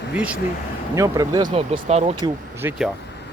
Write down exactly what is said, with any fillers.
вічний, в нього приблизно до ста років життя.